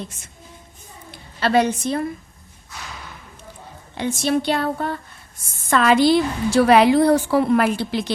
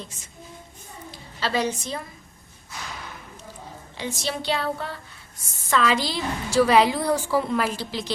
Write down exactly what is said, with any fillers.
X. अब LCM LCM क्या होगा, सारी जो वैल्यू है उसको मल्टीप्लिकेशन